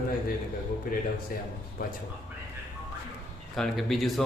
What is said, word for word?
copyright આવશે આમ પાછો, કારણ કે બીજું